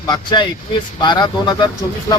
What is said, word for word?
मागच्या एकवीस बारा दोन हजार चोवीस ला